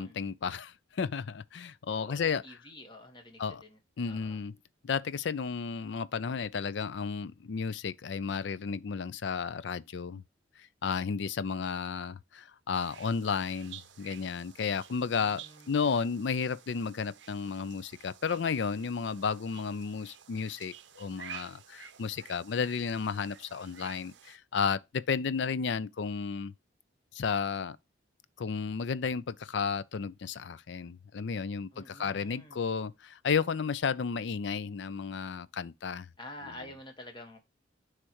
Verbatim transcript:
Something pa. Oo, Oo, kasi yung E-V, oo, narinig ko oo, din, oo. mm. Dati kasi nung mga panahon, eh, talagang ang music ay maririnig mo lang sa radyo, ah, hindi sa mga, ah, online, ganyan. Kaya kumbaga Mm. noon mahirap din maghanap ng mga musika. Pero ngayon yung mga bagong mga mus music o mga musika madali lang mahanap sa online at depende na rin 'yan kung sa kung maganda yung pagkakatunog niya sa akin. Alam mo yun, yung pagkakarinig Mm. ko, ayoko ng masyadong maingay na mga kanta, Ah, ayaw 'yan. mo na talagang